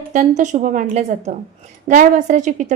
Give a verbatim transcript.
अत्यंत शुभ मानलं जातं। गाय वासराची पितळ